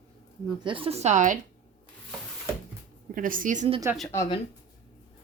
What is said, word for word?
Move this aside. We're going to season the Dutch oven.